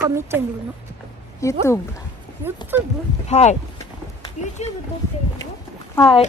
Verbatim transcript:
Kami channel. YouTube. YouTube. Hi. YouTube. Hi.